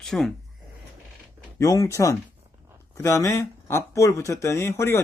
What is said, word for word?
충, 용천, 그 다음에 앞볼 붙였더니 허리가